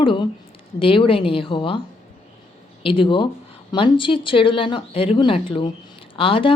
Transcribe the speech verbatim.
ఇప్పుడు దేవుడైన యెహోవా ఇదిగో మంచి చెడులను ఎరుగునట్లు ఆదాము